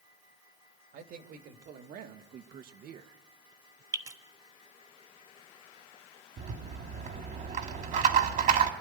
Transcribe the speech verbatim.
I think we can pull him round if we persevere.